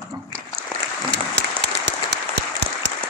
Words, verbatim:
No.